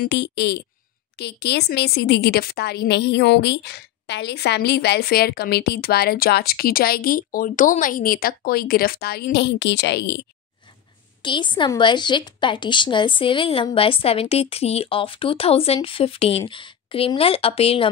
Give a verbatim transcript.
Twenty A के case में सीधी गिरफ्तारी नहीं होगी। पहले फैमिली वेलफेयर कमेटी द्वारा जांच की जाएगी और दो महीने तक कोई गिरफ्तारी नहीं की जाएगी। Case number writ पेटिशनल civil number seventy three of two thousand fifteen, criminal appeal number